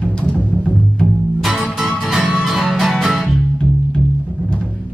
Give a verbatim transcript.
(no speech)